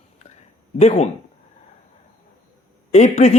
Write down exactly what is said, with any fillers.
দেখুন, এই পৃথিবী